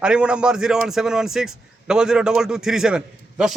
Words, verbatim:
R imo number zero one seven one six double zero double two three seven.